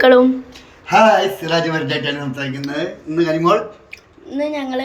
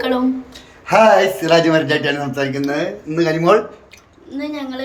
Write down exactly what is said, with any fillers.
മക്കളും. ഹായ്, സിറാജ് മരച്ചാട്ടിയാണ് സംസാരിക്കുന്നത്. ഇന്ന് കനിമോൾ ഇന്ന് ഞങ്ങൾ